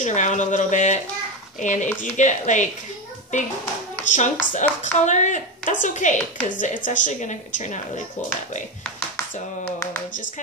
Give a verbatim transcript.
around a little bit. And if you get like big chunks of color, that's okay, because it's actually going to turn out really cool that way. So just kind of